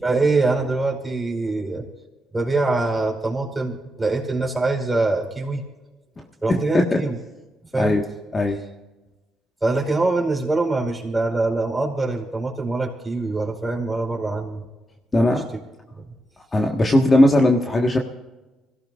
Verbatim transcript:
فايه انا دلوقتي ببيع طماطم، لقيت الناس عايزه كيوي، رحت جايب كيوي. فاهم؟ ايوه ايوه. فلكن هو بالنسبه له ما مش لا, لا, لا مقدر الطماطم ولا الكيوي ولا فاهم ولا بره عنه. ده انا بيشتكي. انا بشوف ده مثلا في حاجه شبه